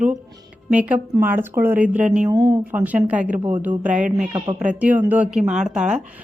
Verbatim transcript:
Makeup ಮಾಡಿಸ್ಕೊಳ್ಳೋರಿದ್ರೆ ನೀವು ಫಂಕ್ಷನ್ಗಾಗಿರ್ಬೋದು bride makeup ಪ್ರತಿಯೊಂದು ಅಕ್ಕಿ ಮಾಡ್ತಾಳೆ.